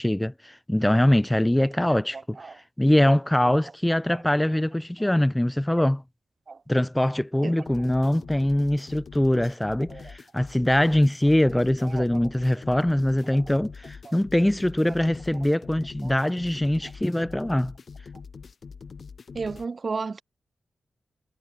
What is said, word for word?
chega. Então, realmente, ali é caótico. E é um caos que atrapalha a vida cotidiana, que nem você falou. Transporte público não tem estrutura, sabe? A cidade em si, agora eles estão fazendo muitas reformas, mas até então não tem estrutura para receber a quantidade de gente que vai para lá. Eu concordo.